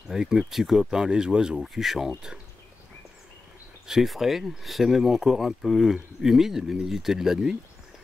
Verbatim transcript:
avec mes petits copains les oiseaux qui chantent. C'est frais, c'est même encore un peu humide, l'humidité de la nuit.